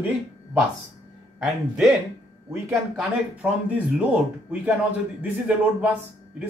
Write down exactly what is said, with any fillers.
the bus, and then we can connect from this load. We can also, this is a load bus, it is